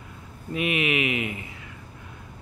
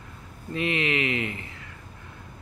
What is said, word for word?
นี่